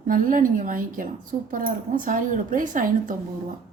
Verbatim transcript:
நல்லா நீங்கள் வாங்கிக்கலாம். சூப்பராக இருக்கும். சாரியோட ப்ரைஸ் ஐநூற்றம்பது ரூபா.